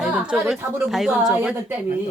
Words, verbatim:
밝은 쪽을 밝은 쪽을